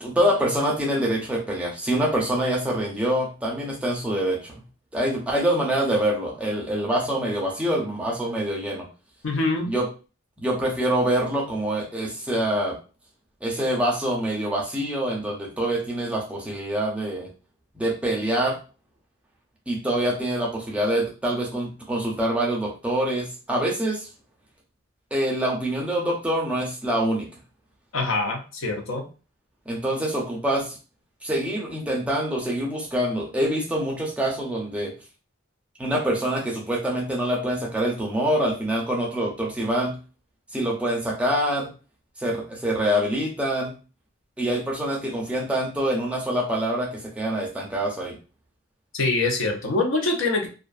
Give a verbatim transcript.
Toda persona tiene el derecho de pelear. Si una persona ya se rindió, también está en su derecho. Hay, hay dos maneras de verlo, el, el vaso medio vacío, el vaso medio lleno. Ujú. Yo, yo prefiero verlo como ese, ese vaso medio vacío en donde todavía tienes la posibilidad de, de pelear y todavía tienes la posibilidad de tal vez con- consultar varios doctores. A veces eh, la opinión de un doctor no es la única. Ajá, cierto. Entonces ocupas seguir intentando, seguir buscando. He visto muchos casos donde una persona que supuestamente no le pueden sacar el tumor, al final con otro doctor si van, si lo pueden sacar, se, se rehabilitan. Y hay personas que confían tanto en una sola palabra que se quedan estancadas ahí. Sí, es cierto. Mu- Mucho tiene